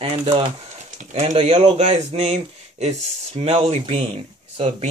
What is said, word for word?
and uh, and the yellow guy's name is Smelly Bean. So Bean.